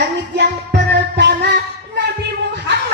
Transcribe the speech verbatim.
Langit yang pertama Nabi Muhammad